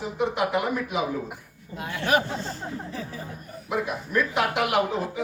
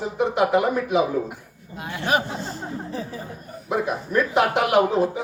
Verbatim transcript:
तर ताटाला मीठ लावलं होतं बरं का, मीठ ताटाला लावलं होतं.